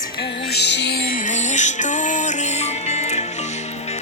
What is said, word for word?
Спущені штори